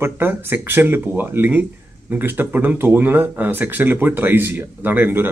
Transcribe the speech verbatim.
ഇഷ്ടപ്പെട്ട സെക്ഷനിൽ പോവുക, അല്ലെങ്കിൽ നിങ്ങൾക്ക് ഇഷ്ടപ്പെടും തോന്നുന്ന സെക്ഷനിൽ പോയി ട്രൈ ചെയ്യുക. അതാണ് എൻ്റെ ഒരു